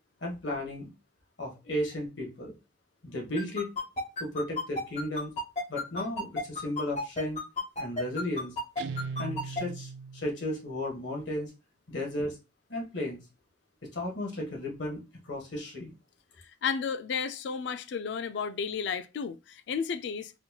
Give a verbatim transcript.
and planning of ancient people. They built it to protect their kingdoms, but now it's a symbol of strength and resilience, and it stretch, stretches over mountains, deserts, and plains. It's almost like a ribbon across history. And the, there's so much to learn about daily life too. In cities,